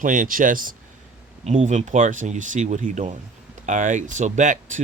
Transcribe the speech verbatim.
playing chess, moving parts, and you see what he doing. All right, so back to